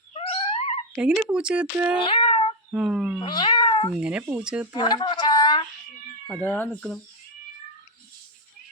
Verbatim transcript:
എങ്ങനെ പൂച്ച കത്തുക? ഇങ്ങനെ പൂച്ച കത്തുക. അതാ നിൽക്കണം.